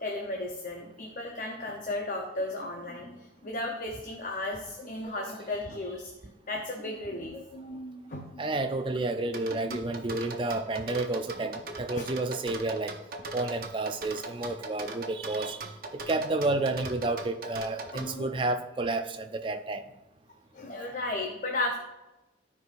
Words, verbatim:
telemedicine. People can consult doctors online without wasting hours in hospital queues. That's a big relief. And I totally agree with you. Like even during the pandemic, also tech- technology was a savior. Like online classes, remote work, video calls. It kept the world running. Without it, uh, things would have collapsed at that time. Uh, Right, but after